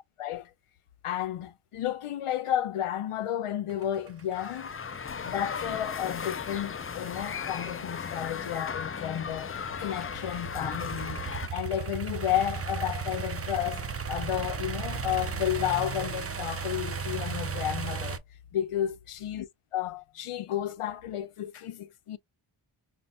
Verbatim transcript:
right? And looking like a grandmother when they were young, that's a, a different, you know, kind of nostalgia of gender, connection, family. And like when you wear uh, that kind of dress, uh, the, you know, uh, the love and the sparkle you see on your grandmother, because she's, uh, she goes back to like fifty, sixty.